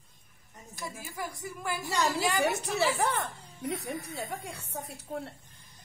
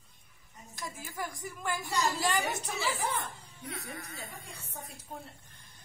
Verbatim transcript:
قد يفرغ الماء لا ملي فهمتي دابا ملي فهمتي دابا كيخصها فين تكون